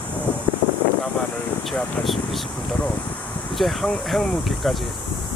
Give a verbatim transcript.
남한을 제압할 수 있을 뿐더러 이제 항, 핵무기까지